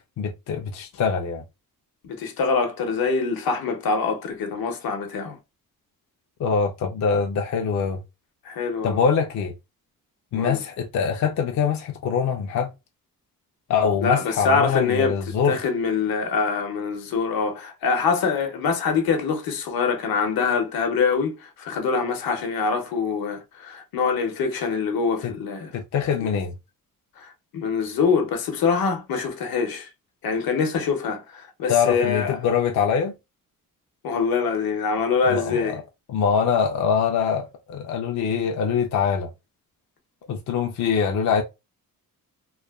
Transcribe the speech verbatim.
بت... بتشتغل يعني. بتشتغل اكتر زي الفحم بتاع القطر كده، مصنع بتاعه. اه طب ده ده حلو أوي. حلو طب أوي. بقول لك ايه، قول. مسح انت اخدت قبل كده مسحة كورونا من حد، او لا مسحة بس اعرف عموما ان هي من الزور؟ بتتاخد من ال- آه، من الزور اه. آه، حصل المسحه دي كانت لاختي الصغيره كان عندها التهاب رئوي، فخدوا لها مسحه عشان يعرفوا آه، نوع الانفكشن اللي جوه في تت- ال- تتاخد منين؟ من الزور. بس بصراحه ما شفتهاش، يعني كان نفسي اشوفها. بس تعرف ان دي آه، اتجربت عليا؟ والله العظيم عملوا لها ازاي؟ ما ما انا انا قالوا لي ايه، قالوا لي تعالى، قلت لهم في ايه، قالوا لي